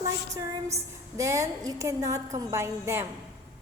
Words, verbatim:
like terms, then you cannot combine them.